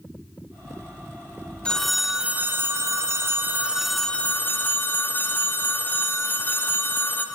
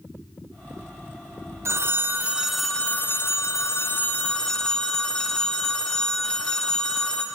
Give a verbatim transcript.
(no speech)